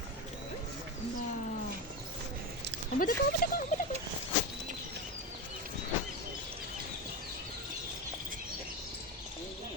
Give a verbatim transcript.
Betul, betul, betul.